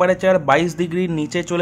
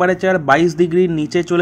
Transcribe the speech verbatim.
temperature বাইশ ডিগ্রির নিচে চলে